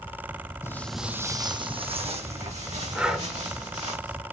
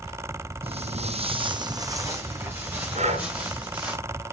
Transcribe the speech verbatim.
(no speech)